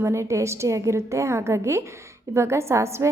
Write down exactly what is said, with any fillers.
ತುಂಬಾ ಟೇಸ್ಟಿಯಾಗಿರುತ್ತೆ. ಹಾಗಾಗಿ ಇವಾಗ ಸಾಸಿವೆ